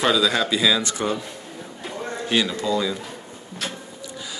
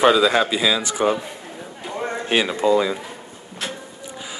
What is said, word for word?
part of the Happy Hands Club. He and Napoleon.